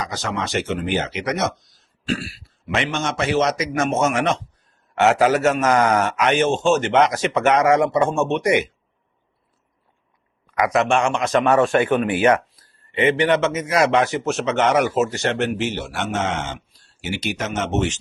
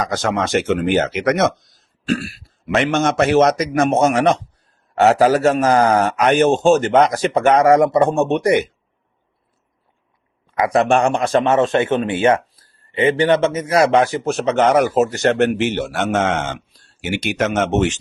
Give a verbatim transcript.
kasama sa ekonomiya. Kita nyo, may mga pahiwatig na mukhang ano, uh, talagang uh, ayaw ho, di ba? Kasi pag-aaralan para humabuti. At uh, baka makasama raw sa ekonomiya. Eh, binabanggit nga, base po sa pag-aaral, forty-seven billion ang uh, kinikitang uh, buwis